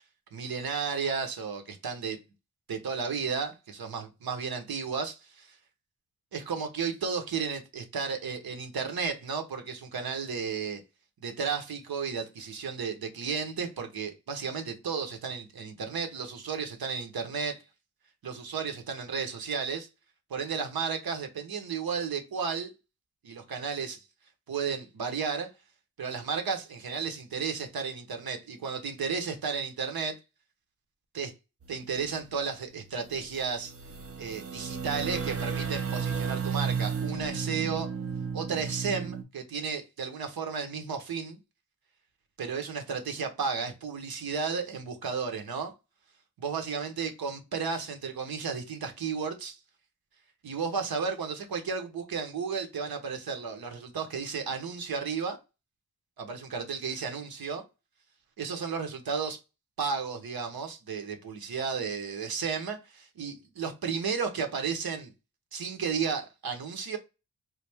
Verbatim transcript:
milenarias o que están de, de toda la vida, que son más, más bien antiguas. Es como que hoy todos quieren estar en, en Internet, ¿no? Porque es un canal de, de tráfico y de adquisición de, de clientes, porque básicamente todos están en, en Internet, los usuarios están en Internet, los usuarios están en redes sociales. Por ende, las marcas, dependiendo igual de cuál, y los canales pueden variar, pero a las marcas en general les interesa estar en Internet. Y cuando te interesa estar en Internet, te, te interesan todas las estrategias eh, digitales que permiten posicionar tu marca. Una es S E O, otra es S E M, que tiene de alguna forma el mismo fin, pero es una estrategia paga, es publicidad en buscadores, ¿no? Vos básicamente comprás, entre comillas, distintas keywords. Y vos vas a ver, cuando haces cualquier búsqueda en Google, te van a aparecer los, los resultados que dice anuncio arriba. Aparece un cartel que dice anuncio. Esos son los resultados pagos, digamos, de, de publicidad de, de S E M. Y los primeros que aparecen sin que diga anuncio